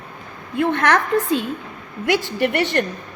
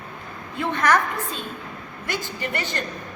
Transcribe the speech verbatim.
You have to see which division